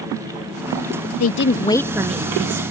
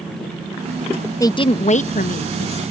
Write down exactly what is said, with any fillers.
They didn't wait for me.